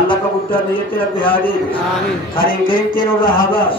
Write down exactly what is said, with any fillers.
Allah kabuttar niyyati rabbi hadi. Amin. Karin kain keno rahabas.